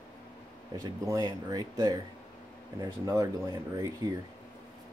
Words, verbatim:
There's a gland right there, and there's another gland right here.